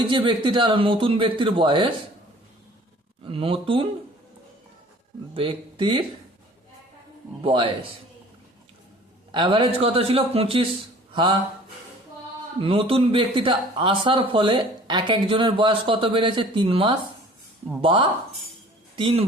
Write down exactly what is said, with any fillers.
এই যে ব্যক্তিটা নতুন ব্যক্তির বয়স, নতুন ব্যক্তির বয়স অ্যাভারেজ কত ছিল? পঁচিশ। হ্যাঁ, নতুন ব্যক্তিটা আসার ফলে এক একজনের বয়স কত বেড়েছে? তিন মাস বা তিন